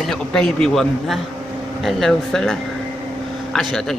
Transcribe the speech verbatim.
A little baby one there. Hello, fella. Actually, I don't